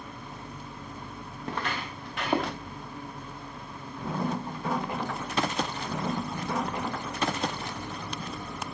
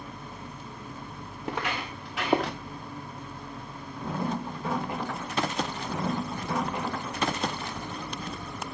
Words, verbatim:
(no speech)